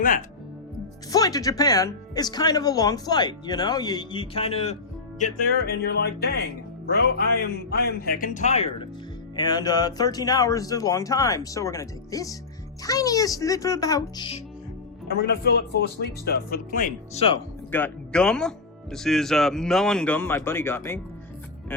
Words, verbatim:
that. Flight to Japan is kind of a long flight, you know? You you kind of get there and you're like, dang, bro, I am I am heckin' tired. And uh, thirteen hours is a long time, so we're gonna take this tiniest little pouch and we're gonna fill it full of sleep stuff for the plane. So, I've got gum. This is uh, melon gum my buddy got me.